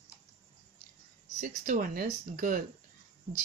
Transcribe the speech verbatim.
Sixth one is girl.